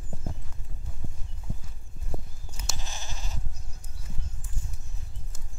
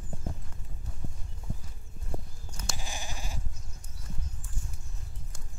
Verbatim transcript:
(no speech)